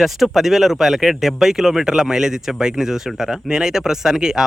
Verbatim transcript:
Just పదివేల రూపాయలకే డెబ్బై కిలోమీటర్ల మైలేజ్ ఇచ్చే బైక్ ని చూసి ఉంటారా. నేనైతే ప్రస్తుతానికి ఆ